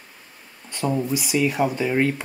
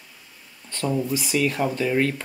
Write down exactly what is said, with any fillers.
So we see how the repo